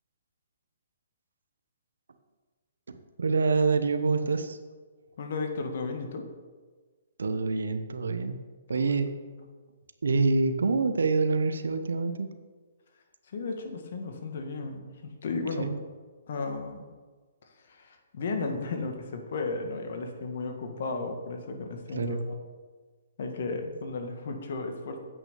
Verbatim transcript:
Hola Darío, ¿cómo estás? Hola Víctor, ¿todo bien? ¿Y tú? Todo bien, todo bien. Qué bueno. Oye, eh, ¿cómo te ha ido en la universidad últimamente? Sí, de hecho me estoy yendo bastante bien. Estoy, bueno, Sí. ah, bien en, en lo que se puede, ¿no? Igual estoy muy ocupado, por eso que me estoy Claro. inclinando. Hay que ponerle mucho esfuerzo.